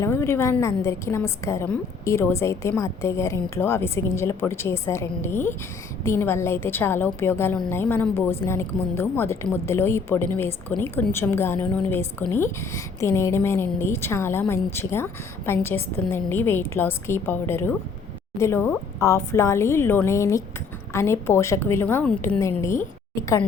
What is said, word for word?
Hello everyone, అందరికీ నమస్కారం. ఈరోజైతే మా అత్తయ్య గారి ఇంట్లో అవిసె గింజల పొడి చేశారండి. దీనివల్ల అయితే చాలా ఉపయోగాలు ఉన్నాయి. మనం భోజనానికి ముందు మొదటి ముద్దలో ఈ పొడిని వేసుకొని కొంచెం గాను నూనె వేసుకొని తినేయడమేనండి. చాలా మంచిగా పనిచేస్తుందండి వెయిట్ లాస్కి ఈ పౌడరు. ఇందులో ఆఫ్లాలి లోనేనిక్ అనే పోషక విలువ ఉంటుందండి. ఈ